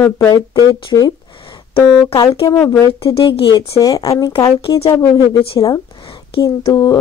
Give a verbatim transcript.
Birthday trip. তো কালকে আমার বার্থডে গিয়েছে, আমি কালকে যাব ভেবেছিলাম, কিন্তু